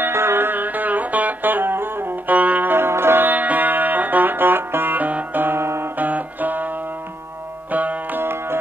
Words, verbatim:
(no speech)